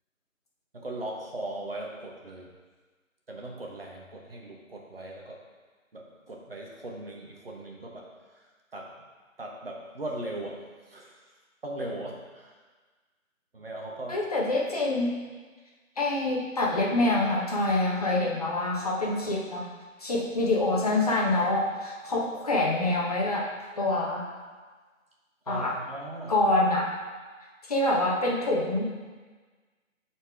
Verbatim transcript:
แล้วก็ล็อกคอเอาไว้แล้วกดเลยแต่ไม่ต้องกดแรงกดให้ลุกกดไว้แล้วก็แบบกดไปคนหนึ่งอีกคนหนึ่งก็แบบตัดตัดแบบรวดเร็วอ่ะต้องเร็วอ่ะแมวเขาก็เอ้ยแต่ที่จริงไอ้ตัดเล็บแมวค่ะจอยเคยเห็นมาว่าเขาเป็นคลิปเนาะคลิปวิดีโอสั้นๆแล้วเขาแขวนแมวไว้กับตัวอ๋อปากกรอ่ะที่แบบว่าเป็นถุง